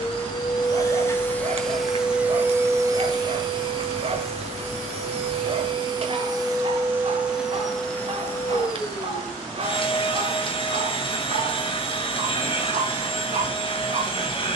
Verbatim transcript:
(no speech)